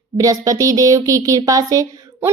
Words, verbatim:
बृहस्पति देव की कृपा से